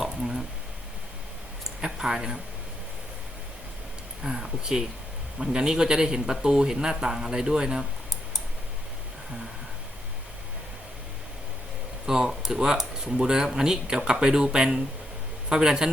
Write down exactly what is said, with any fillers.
สองนะครับแอปพลายนะครับอ่าโอเคหลังจากนี้ก็จะได้เห็นประตูเห็นหน้าต่างอะไรด้วยนะครับก็ถือว่าสมบูรณ์แล้วอันนี้เดี๋ยวกลับไปดูเป็นไฟล์บริการชั้น